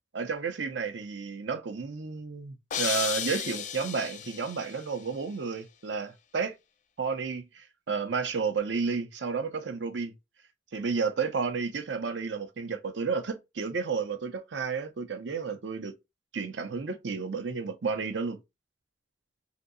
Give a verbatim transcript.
Ở trong cái phim này thì nó cũng, ờ, giới thiệu một nhóm bạn, thì nhóm bạn đó gồm có bốn người là Ted, Bonnie, ờ, Marshall và Lily, sau đó mới có thêm Robin. Thì bây giờ tới Bonnie trước ha, Bonnie là một nhân vật mà tôi rất là thích, kiểu, cái hồi mà tôi cấp hai á, tôi cảm giác là tôi được truyền cảm hứng rất nhiều bởi cái nhân vật Bonnie đó luôn.